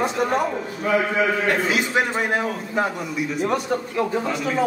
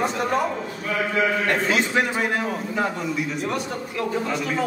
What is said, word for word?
was the low. If he's spinning right now, he's not going to lead us. Give us the, yo, give us the low.